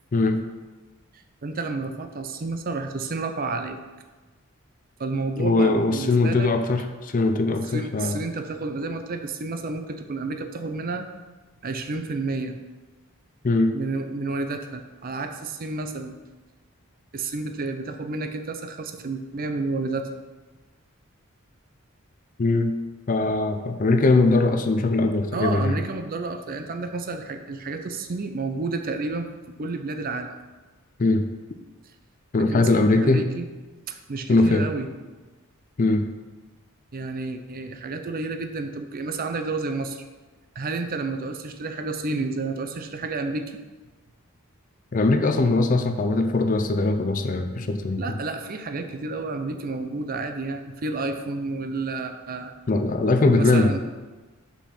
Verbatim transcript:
مم. فانت لما رفعت على الصين مثلا راحت الصين رفع عليك، فالموضوع بقى و- والصين بالنسبه منتجة لك. أكتر، الصين منتجة أكتر الصين ف الصين انت بتاخد زي ما قلت لك، الصين مثلا ممكن تكون امريكا بتاخد منها عشرين في المية مم. من من وارداتها، على عكس الصين مثلا، الصين بت- بتاخد منك انت مثلا خمسة في المية من وارداتها. مم. ف... فأمريكا هي المتضررة أصلا بشكل أكبر تقريبا اه امريكا يعني. متضرره اكتر، يعني انت عندك مثلا الحاج- الحاجات الصيني موجوده تقريبا في كل بلاد العالم، مم. لكن الاتحاد مثلا الأمريكي الامريكي مش منه كتير فين؟ قوي. مم. يعني حاجات قليله جدا. انت ممكن يعني مثلا عندك دوله زي مصر، هل انت لما تعوز تشتري حاجه صيني زي ما تعوز تشتري حاجه امريكي؟ أمريكا أصلا منصة أصلا في عربيات الفورد بس تقريبا في مصر، يعني مفيش أكتر من لا كده. لا، في حاجات كتير قوي امريكي موجوده عادي، يعني في الايفون وال لا، الآيفون مثلا. فيتنامي.